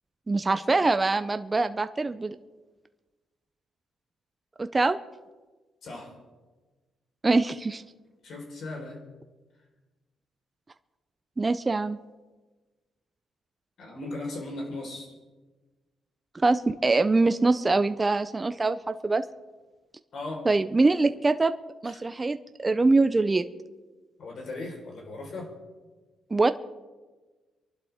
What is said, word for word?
مش عارفاها ما ما ب باعترف بال أوتاوا؟ صح. ماشي. شُفت سهلة أهي. ماشي يا عم. آآ ممكن أخصم منّك نُص. خصم آآ مش نُص أوي، أنت عشان قُلت أول حرف بس. آه. طيب مين اللي كتب مسرحية روميو وجولييت؟ هو ده تاريخ والّا جغرافيا؟ What؟